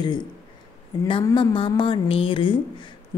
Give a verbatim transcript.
நம்ம மாமா நேரு